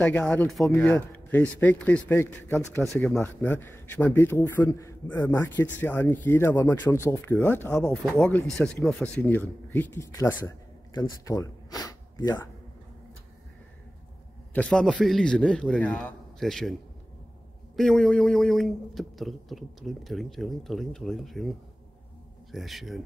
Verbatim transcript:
Sehr geadelt von mir. Ja. Respekt, Respekt, ganz klasse gemacht. Ne? Ich meine, Beethoven äh, mag jetzt ja eigentlich jeder, weil man schon so oft gehört, aber auf der Orgel ist das immer faszinierend. Richtig klasse, ganz toll. Ja. Das war mal für Elise, ne? Oder ja. Wie? Sehr schön. Sehr schön.